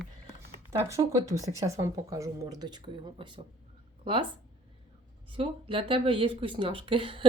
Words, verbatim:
Так, що котусик? Зараз вам покажу мордочку його. Ось. Клас? Все, для тебе є вкусняшки.